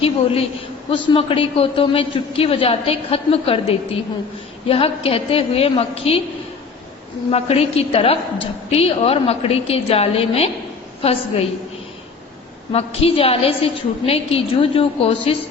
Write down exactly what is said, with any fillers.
बोली, उस मकड़ी को तो मैं चुटकी बजाते खत्म कर देती हूँ। यह कहते हुए मक्खी मकड़ी की तरफ झपटी और मकड़ी के जाले में फंस गई। मक्खी जाले से छूटने की जूं जूं कोशिश